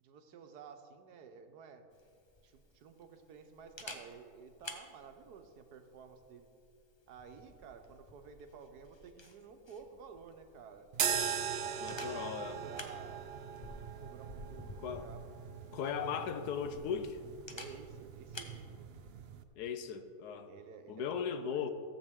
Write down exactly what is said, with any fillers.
de você usar assim, né? Não é. Tira um pouco a experiência, mas, cara, ele, ele tá maravilhoso, assim, a performance dele. Aí, cara, quando eu for vender pra alguém, eu vou ter que diminuir um pouco o valor, né, cara? Qual, qual é a marca do teu notebook? É isso. É isso. Ah. Ele, ele o meu é um Lenovo.